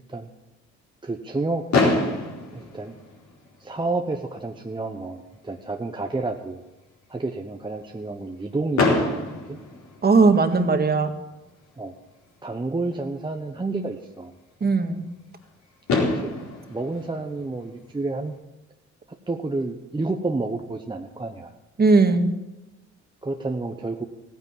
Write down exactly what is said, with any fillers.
일단 그 중요 일단 사업에서 가장 중요한 건 일단 작은 가게라도 하게 되면 가장 중요한 건 유동이. 아 맞는 말이야. 어 단골 장사는 한계가 있어. 음. 먹은 사람이 뭐 일주일에 한 핫도그를 일곱 번 먹으러 오진 않을 거 아니야. 음. 그렇다는 건 결국